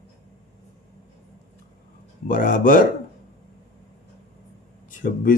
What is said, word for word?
बराबर छब्बीस